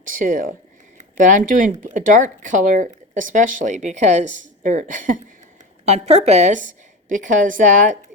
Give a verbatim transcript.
too. But I'm doing a dark color especially because, or on purpose, because that